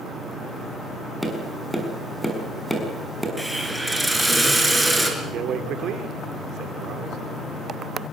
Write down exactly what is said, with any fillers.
Get away quickly.